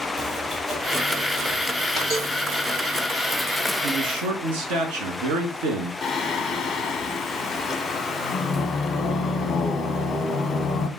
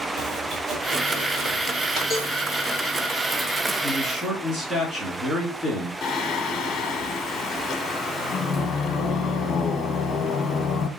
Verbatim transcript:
He was short in stature, very thin.